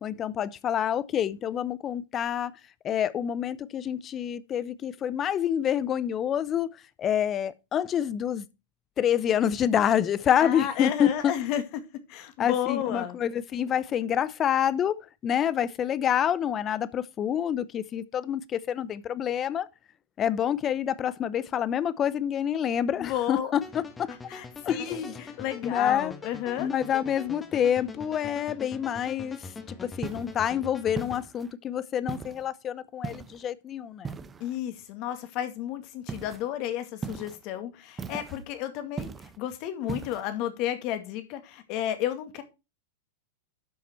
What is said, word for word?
Ou então pode falar: "Ok, então vamos contar, eh, o momento que a gente teve que foi mais envergonhoso, eh, antes dos treze anos de idade", sabe. Ah, aham. Assim, uma Boa. coisa assim, vai ser engraçado, né, vai ser legal, não é nada profundo, que se todo mundo esquecer não tem problema. É bom que aí da próxima vez fala a mesma coisa e ninguém nem lembra. Bo sim, Né, legal. Aham. mas ao mesmo tempo é bem mais, tipo assim, não tá envolvendo um assunto que você não se relaciona com ele de jeito nenhum, né. Isso, nossa, faz muito sentido, adorei essa sugestão. É, porque eu também gostei muito, anotei aqui a dica, eh, eu não que